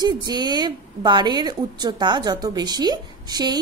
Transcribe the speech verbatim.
যে বারের উচ্চতা যত বেশি সেই